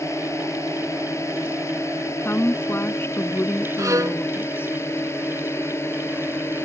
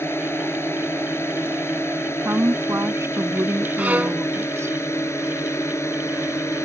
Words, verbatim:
Some flash the wooden floor a little bit.